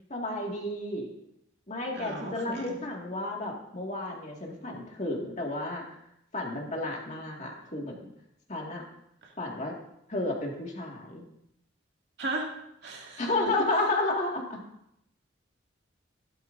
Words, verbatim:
สบายดีไม่แกอ่าโอเคฉันจะเล่าให้ฟังว่าแบบเมื่อวานเนี่ยฉันฝันถึงแต่ว่าฝันมันประหลาดมากอะคือเหมือนฉันอะฝันว่าเธอเป็นผู้ชาย ฮะ